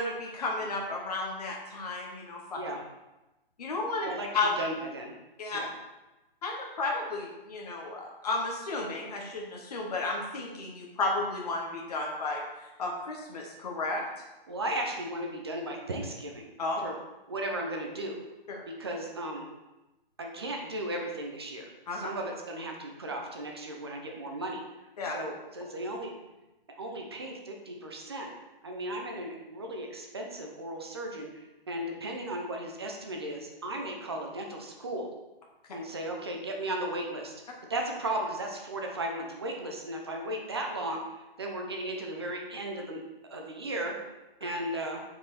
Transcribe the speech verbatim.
gonna be coming up around that time, you know, fine. Yeah. You don't want to, like to jump again. Yeah. yeah. Kind of probably, you know, uh, I'm assuming, I shouldn't assume, but I'm thinking you probably want to be done by uh, Christmas, correct? Well, I actually want to be done by Thanksgiving oh. for whatever I'm going to do. Sure. Because um, I can't do everything this year. Uh-huh. Some of it's going to have to be put off to next year when I get more money. Yeah. So since they only only pay fifty percent, I mean, I'm in a really expensive oral surgeon. And depending on what his estimate is, I may call a dental school and say, okay, get me on the wait list. But that's a problem because that's four to five month wait list. And if I wait that long, then we're getting into the very end of the of the year. And uh,